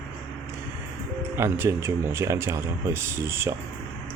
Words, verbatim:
按键就某些按键好像会失效。